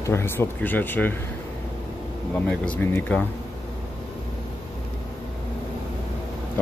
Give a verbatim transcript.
Trochę słodkich rzeczy dla mojego zmiennika.